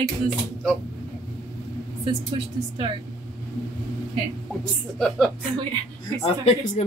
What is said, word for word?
Like this. Oh. It says push to start. Okay. So we, we started.